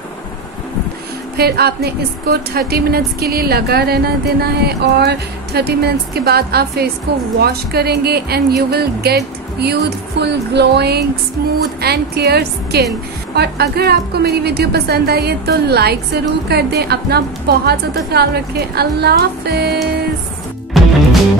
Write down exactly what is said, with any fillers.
फिर आपने इसको थर्टी मिनट्स के लिए लगा रहना देना है और थर्टी मिनट्स के बाद आप फेस को वॉश करेंगे and you will get youthful, glowing, smooth and clear skin. और अगर आपको मेरी वीडियो पसंद आई है तो लाइक ज़रूर कर दें। अपना बहुत ज़्यादा ख्याल रखें। अल्लाह हाफिज़।